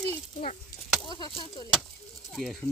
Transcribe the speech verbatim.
না ও সবসময় চলে